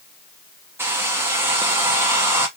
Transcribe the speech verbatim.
(no speech)